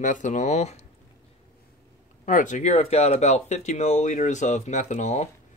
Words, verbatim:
methanol. Alright, so here I've got about fifty milliliters of methanol.